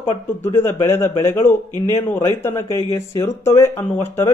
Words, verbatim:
ಪಟ್ಟು ದುಡಿದ ಬೆಳೆದ ಬೆಳೆಗಳು ಇನ್ನೇನು ರೈತನ ಕೈಗೆ ಸೇರುತ್ತವೆ ಅನ್ನುವಷ್ಟರಲ್ಲಿ